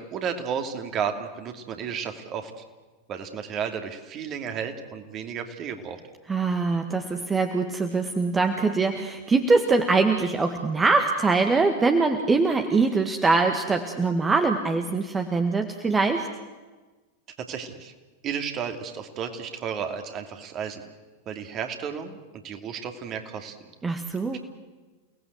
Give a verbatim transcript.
oder draußen im Garten benutzt man Edelstahl oft, weil das Material dadurch viel länger hält und weniger Pflege braucht. Ah, das ist sehr gut zu wissen. Danke dir. Gibt es denn eigentlich auch Nachteile, wenn man immer Edelstahl statt normalem Eisen verwendet, vielleicht? Tatsächlich. Edelstahl ist oft deutlich teurer als einfaches Eisen, weil die Herstellung und die Rohstoffe mehr kosten. Ach so.